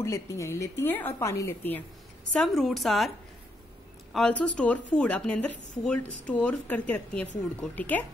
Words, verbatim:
लेती हैं लेती हैं और पानी लेती हैं। सम roots are also store food, अपने अंदर फूड स्टोर करके रखती हैं फूड को, ठीक है।